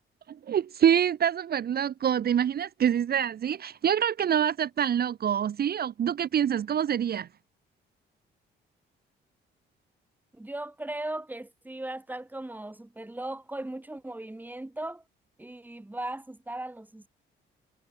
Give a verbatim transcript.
Sí, está súper loco. ¿Te imaginas que sí sea así? Yo creo que no va a ser tan loco, ¿sí? ¿O tú qué piensas? ¿Cómo sería? Yo creo que sí va a estar como súper loco y mucho movimiento y va a asustar a los